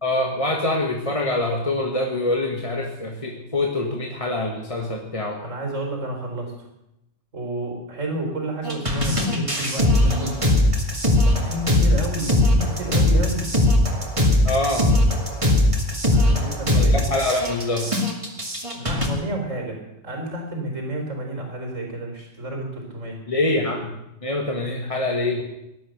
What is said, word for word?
آه، واحد صاحبي بيتفرج على ارطغرل ده بيقول لي مش عارف في فوق تلتمية حلقة المسلسل بتاعه. انا عايز اقول لك انا خلصته وحلو وكل حاجه، بس هو كتير قوي كتير قوي قوي. اه، كام حلقة بقى بالظبط؟ هو مية وحاجه، اقل تحت ال ميتين مية وتمانين او حاجه زي كده، مش لدرجه تلتمية. ليه يا عم مية وتمانين حلقة ليه؟